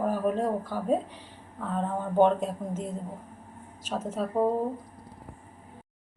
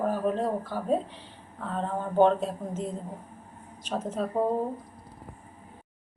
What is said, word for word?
করা হলে ও খাবে। আর আমার বরকে এখন দিয়ে দেবো, সাথে থাকো।